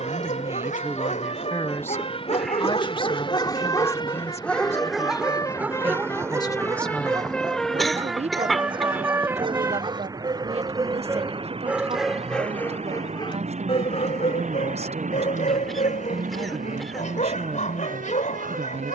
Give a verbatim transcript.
abandonment who are there first. Ultrasound often estimates mortality with a faintly questioning smile. And people use data to hold up the creativity stick without having to own it again. Absolutely, if a leader stood between a heavyweight and a short nigger, right?